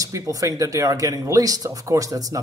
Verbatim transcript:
people think that they are getting released. Of course, that's not